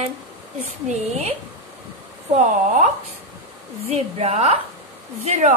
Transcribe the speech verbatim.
snake, fox, zebra, giraffe.